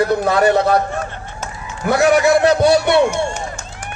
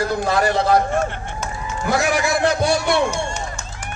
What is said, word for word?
तुम नारे लगा, मगर अगर मैं बोल दूं